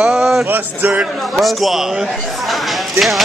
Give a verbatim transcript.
Mustard Squad. Damn.